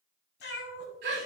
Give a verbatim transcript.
(no speech)